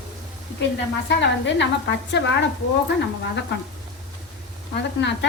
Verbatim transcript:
இப்போ இந்த மசாலா வந்து நம்ம பச்சை வாடை போக நம்ம வதக்கணும். வதக்கினா தான்